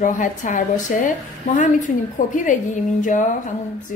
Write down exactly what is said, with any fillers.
راحت تر باشه ما هم میتونیم کپی بگیریم اینجا همون